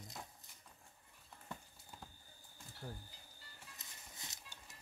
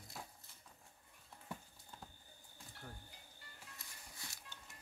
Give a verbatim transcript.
Okay.